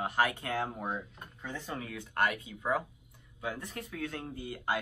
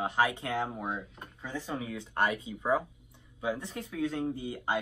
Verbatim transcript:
uh, high cam, or for this one we used I P Pro, but in this case we're using the